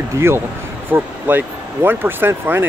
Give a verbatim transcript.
deal for like one percent finance.